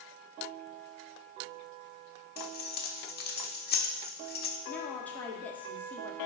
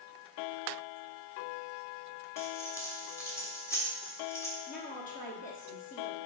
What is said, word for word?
Now I'll try this and see what